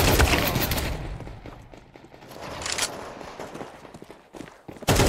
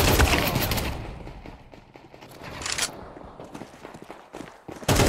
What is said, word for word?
(no speech)